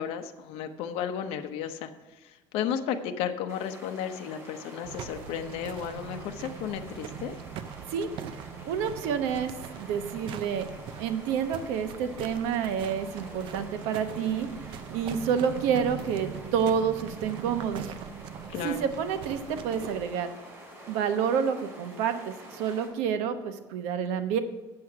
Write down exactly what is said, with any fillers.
palabras o me pongo algo nerviosa. ¿Podemos practicar cómo responder si la persona se sorprende o a lo mejor se pone triste? Sí, una opción es decirle, entiendo que este tema es importante para ti y solo quiero que todos estén cómodos. Si se Claro. pone triste, puedes agregar, valoro lo que compartes, solo quiero pues cuidar el ambiente.